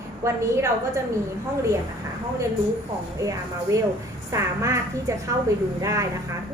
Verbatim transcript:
วันนี้เราก็จะมีห้องเรียนนะคะห้องเรียนรู้ของ เอ อาร์ Marvel สามารถที่จะเข้าไปดูได้นะคะ